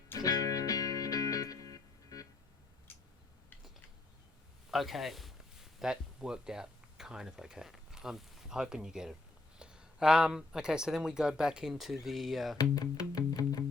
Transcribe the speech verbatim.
Okay, that worked out kind of okay. I'm hoping you get it. Um, okay, so then we go back into the... Uh